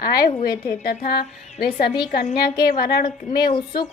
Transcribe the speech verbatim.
आए हुए थे तथा वे सभी कन्या के वरण में उत्सुक